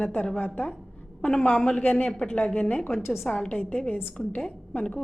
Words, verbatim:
తర్వాత మనం మామూలుగానే ఎప్పటిలాగానే కొంచెం సాల్ట్ అయితే వేసుకుంటే మనకు